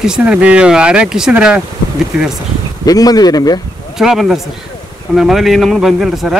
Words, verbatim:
ಕಿಶಂದ್ರ B ಆರ್ಯ ಕಿಶಂದ್ರ ಬಿತ್ತಿದ್ದಾರೆ sir. ಹೆಂಗೆ ಬಂದಿದೆ ನಿಮಗೆ? ಚಲೋ ಬಂದಾರ ಸರ್. ಅಂದ್ರೆ ಮೊದಲು ಈ ನಮ್ಮನ್ನು ಬಂದಿಲ್ಲ ಸರ್.